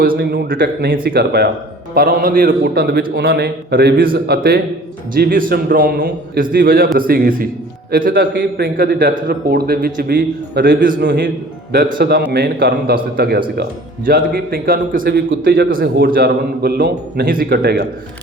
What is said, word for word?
Poisoning ਨੂੰ detect ਨਹੀਂ ਸੀ ਕਰ ਪਾਇਆ, ਪਰ ਉਹਨਾਂ ਦੀ ਰਿਪੋਰਟਾਂ ਦੇ ਵਿੱਚ ਉਹਨਾਂ ਨੇ ਰੇਬੀਜ਼ ਅਤੇ ਜੀ ਬੀ ਸਿੰਡਰੋਮ ਨੂੰ ਇਸ ਦੀ ਵਜ੍ਹਾ ਦੱਸੀ ਗਈ ਸੀ। ਇੱਥੇ ਤੱਕ ਕਿ ਪ੍ਰਿਯੰਕਾ ਦੀ ਡੈਥ ਰਿਪੋਰਟ ਦੇ ਵਿੱਚ ਵੀ ਰੇਬੀਜ਼ ਨੂੰ ਹੀ ਡੈਥ ਦਾ ਮੇਨ ਕਾਰਨ ਦੱਸ ਦਿੱਤਾ ਗਿਆ ਸੀਗਾ, ਜਦ ਕਿ ਪ੍ਰਿਯੰਕਾ ਨੂੰ ਕਿਸੇ ਵੀ ਕੁੱਤੇ ਜਾਂ ਕਿਸੇ ਹੋਰ ਜਾਨਵਰ ਵੱਲੋਂ ਨਹੀਂ ਸੀ ਕੱਟਿਆ ਗਿਆ।